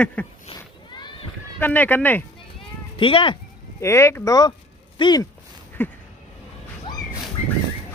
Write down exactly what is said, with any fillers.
कन्ने कन्ने, ठीक है, एक दो तीन।